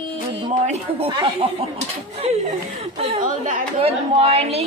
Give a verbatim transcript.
Good morning. Good morning.